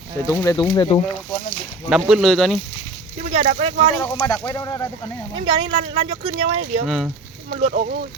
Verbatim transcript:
ใส่ถุงใส่ถุงใส่ถุงดำปื้นเลยตัวนี้ที่มันจะดักไว้ก่อนนี่เราเอามาดักไว้แล้วได้ทุกอันนี้นี่มันจะนี่รันรันจะขึ้นยังไงเดี๋ยวมันหลุดออกเลย